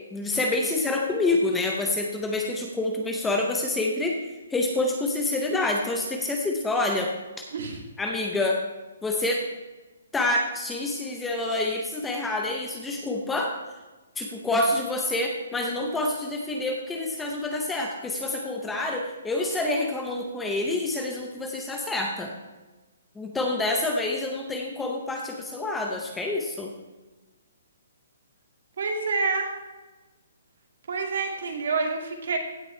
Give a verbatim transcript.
Você é bem sincera comigo, né? Você, toda vez que eu te conto uma história, você sempre responde com sinceridade. Então, você tem que ser assim. Você fala, olha, amiga, você tá X, X, Y, tá errada, é isso, desculpa. Tipo, gosto de você, mas eu não posso te defender porque nesse caso não vai dar certo. Porque se fosse o contrário, eu estaria reclamando com ele e estaria dizendo que você está certa. Então, dessa vez, eu não tenho como partir pro seu lado. Acho que é isso. Pois é. Pois é, entendeu? Aí eu fiquei...